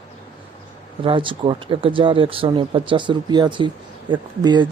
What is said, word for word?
રાજકોટ એક હજાર એકસો ને પચાસ રૂપિયાથી એક બે